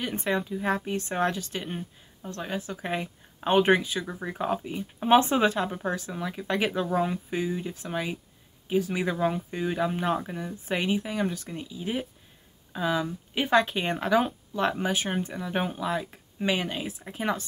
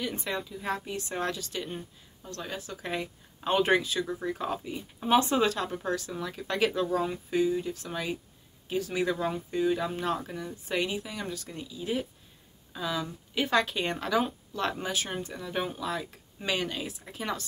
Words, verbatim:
I didn't sound too happy, so I just didn't. I was like, that's okay. I will drink sugar-free coffee. I'm also the type of person, like, if I get the wrong food, if somebody gives me the wrong food, I'm not gonna say anything. I'm just gonna eat it. Um, if I can. I don't like mushrooms and I don't like mayonnaise. I cannot